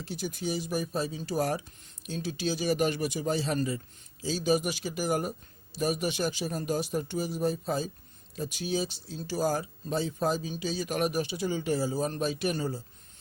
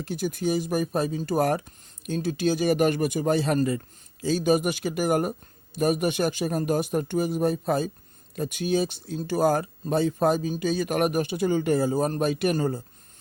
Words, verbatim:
কিছু three x by five into R into T হয়ে জায়গায় দশ বছর বাই হান্ড্রেড, এই দশ দশ কেটে গেল, দশ দশে একশো এখানে দশ, তার টু এক্স বাই ফাইভ, তার three x into R by five into এই যে তলার দশটা চলে উল্টে গেল, ওয়ান বাই টেন হলো।